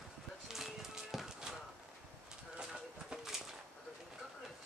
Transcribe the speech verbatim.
立ち見のようなのが棚投げたり、あと輪郭列